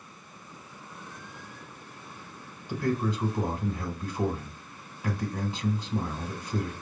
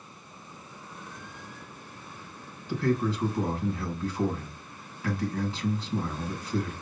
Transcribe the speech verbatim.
The papers were brought and held before him, and the answering smile that flitted